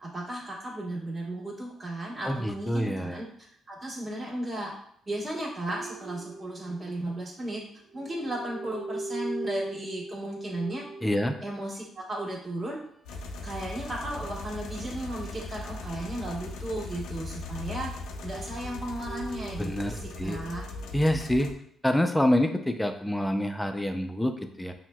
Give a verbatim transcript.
apakah Kakak benar-benar membutuhkan Oh atau gitu menginginkan ya? atau sebenarnya enggak. Biasanya Kak, setelah sepuluh sampai lima belas menit, mungkin delapan puluh persen dari kemungkinannya Iya. emosi Kakak udah turun, kayaknya Kakak bakal lebih jernih memikirkan, "Oh kayaknya nggak butuh," gitu, supaya nggak sayang pengeluarannya, gitu Bener sih sih. Kak. Iya sih, karena selama ini ketika aku mengalami hari yang buruk gitu ya